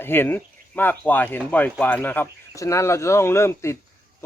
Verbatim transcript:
เห็นมากกว่าเห็นบ่อยกว่านะครับฉะนั้นเราจะต้องเริ่มติด